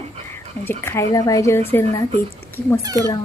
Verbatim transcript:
म्हणजे खायला पाहिजे असेल ना ते इतकी मस्त लागते.